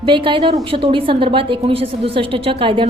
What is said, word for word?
बेकायदा वृक्षतोडी संदर्भात एकोणीसशे सदुसष्टच्या कायद्यानुसार